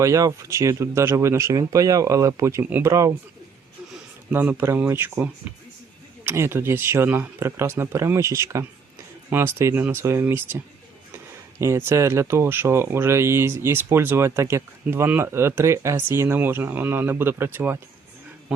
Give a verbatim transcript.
Паяв, чи тут навіть видно, що він паяв, але потім убрав дану перемичку. І тут є ще одна прекрасна перемичечка. Вона стоїть не на своєму місці. І це для того, що вже її використовувати так, як три ес її не можна, вона не буде працювати.